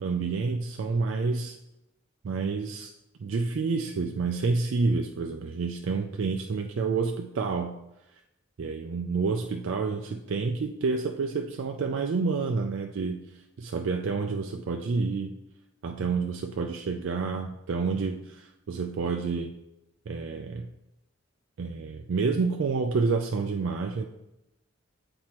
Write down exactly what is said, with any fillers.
ambientes são mais, mais difíceis, mais sensíveis. Por exemplo, a gente tem um cliente também que é o hospital. E aí, no hospital, a gente tem que ter essa percepção até mais humana, né? De, de saber até onde você pode ir, até onde você pode chegar, até onde você pode, é, é, mesmo com autorização de imagem,